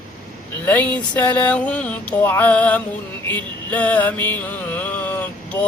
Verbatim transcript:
ليس لهم طعام إلا من